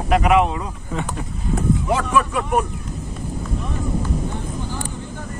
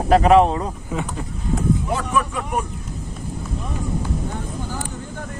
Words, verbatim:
टकराव ओढू.